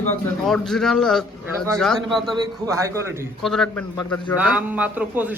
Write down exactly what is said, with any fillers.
Original জাত, খুব high quality. কত রাখবেন বাগদাদি জোড়া? দাম মাত্র পঁচিশ